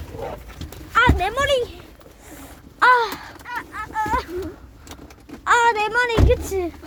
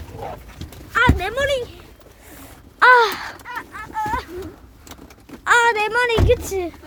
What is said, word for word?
아, 내 머리. 아, 아, 아, 아, 내 머리, 그치?